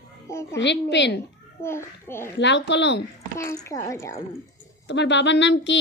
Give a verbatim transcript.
Red pen, লাল কলম। তোমার বাবার নাম কি?